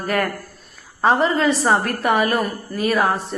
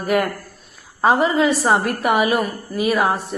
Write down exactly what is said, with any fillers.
அவர்கள் சபித்தாலும் நீர் ஆசீர்வதிப்பீராக.